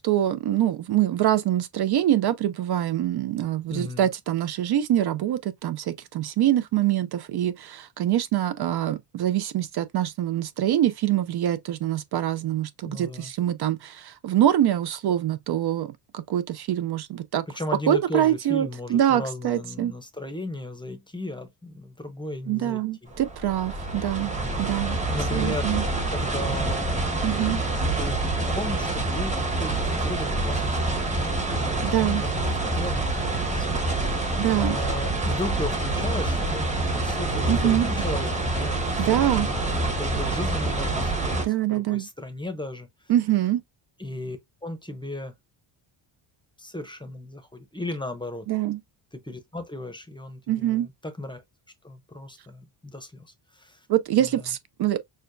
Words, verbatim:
что, ну, мы в разном настроении, да, пребываем, м, а, в Мгм. результате там нашей жизни, работы, там всяких там семейных моментов. И, конечно, а, в зависимости от нашего настроения фильмы влияют тоже на нас по-разному, что Ну где-то, да. если мы там в норме условно, то какой-то фильм, может быть, так Причем один и спокойно тот же фильм пройдет. может в Да, разное кстати. настроение зайти, а в другое не Да, зайти. ты прав. Да, да, Например, абсолютно. когда Мгм. ты помнишь, что есть какой-то конкретный классный фильм, который ты Да, много раз смотрела, тебе нравится, да. а, и вдруг его включаешь, ну, супер Мгм. удивительно, например, Да, фильм в другой жизненной локации, то есть в да-да-да. другой стране даже, Мгм. и он тебе совершенно не заходит. Или наоборот, Да. ты пересматриваешь, и он Мгм. тебе так нравится, что просто до слез. Вот если Да. вс э,